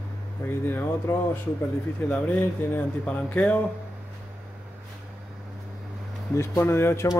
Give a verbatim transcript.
Aquí tiene otro, súper difícil de abrir, tiene antipalanqueo. Dispone de ocho